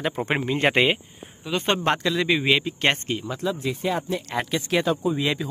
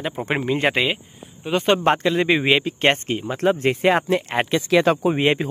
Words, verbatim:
Profit मिल जाते हैं। तो दोस्तों अब बात कर लेते हैं वीआईपी कैश की। मतलब जैसे आपने ऐड कैश किया तो आपको वीआईपी